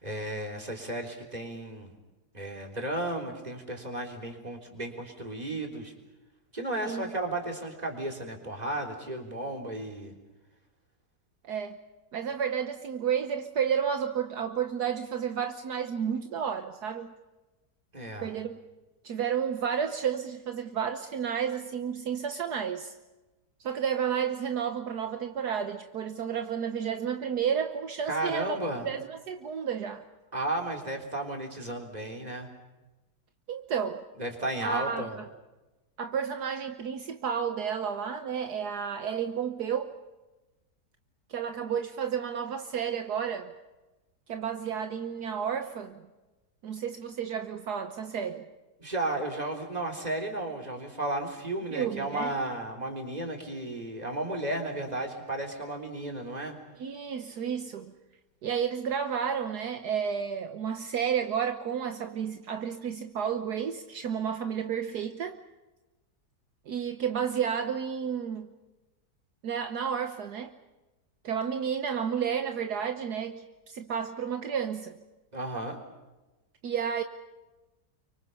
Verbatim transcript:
É, essas séries que tem é, drama, que tem os personagens bem, con- bem construídos, que não é só aquela Sim. bateção de cabeça, né? Porrada, tiro, bomba e. É. Mas na verdade, assim, Grace, eles perderam as opor- a oportunidade de fazer vários finais muito da hora, sabe? É. Perderam, tiveram várias chances de fazer vários finais, assim, sensacionais. Só que daí vai lá e eles renovam pra nova temporada. E, tipo, eles estão gravando a vigésima primeira com chance de renovar Caramba! a vigésima segunda já. Ah, mas deve estar monetizando bem, né? Então, Deve estar em alta. a, a personagem principal dela lá, né, é a Ellen Pompeo, que ela acabou de fazer uma nova série agora, que é baseada em A Órfã. Não sei se você já viu falar dessa série. Já, eu já ouvi. Não, a série não, já ouvi falar no filme, né? Que é Filme, né? uma, uma menina que. É uma mulher, na verdade, que parece que é uma menina, não é? Isso, isso. E aí eles gravaram, né, é, uma série agora com essa princi- atriz principal, Grace, que chama Uma Família Perfeita, e que é baseado em, né, na órfã, né? Que é uma menina, uma mulher, na verdade, né, que se passa por uma criança. Aham. E aí